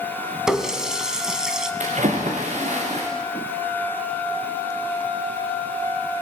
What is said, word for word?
(no speech)